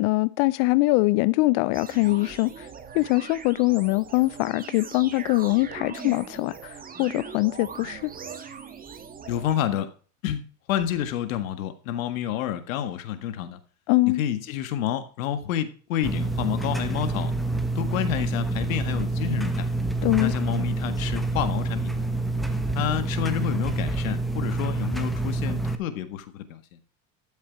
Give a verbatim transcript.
嗯，但是还没有严重到要看医生。日常生活中有没有方法儿可以帮他更容易排出毛球啊，或者缓解不适？有方法的。换季的时候掉毛多，那猫咪偶尔干呕是很正常的。你可嗯，以继续梳毛，然后会会一点化毛膏还有猫草，多观察一下排便还有精神状态。那对，像猫咪它吃化毛产品，它吃完之后有没有改善，或者说有没有出现特别不舒服的表现？